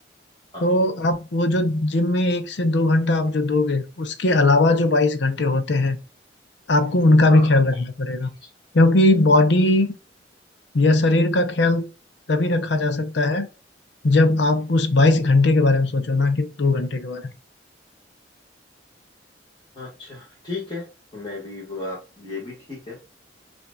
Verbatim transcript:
तो हाँ। आप वो जो जिम में एक से दो घंटा आप जो दोगे, उसके अलावा जो बाईस घंटे होते हैं, आपको उनका भी ख्याल हाँ। रखना पड़ेगा। क्योंकि बॉडी या शरीर का ख्याल तभी रखा जा सकता है जब आप उस बाईस घंटे के बारे में सोचो, ना कि दो घंटे के बारे में। अच्छा, ठीक है। मैं भी वो आप ये भी ठीक है।